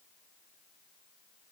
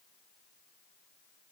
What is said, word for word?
(no speech)